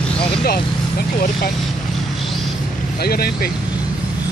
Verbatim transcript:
Ah, rendah. Yang tu depan. Saya dah impeh.